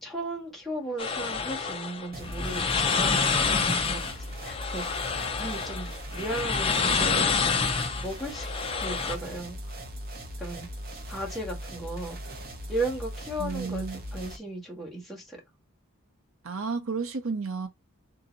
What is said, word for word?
처음 키워보는 사람이 할 수 있는 건지 모르겠어요. 근데 좀 미안한 게 먹을 수 있잖아요. 약간 바질 같은 거 이런 거 키우는 거에 음. 관심이 조금 있었어요. 아, 그러시군요.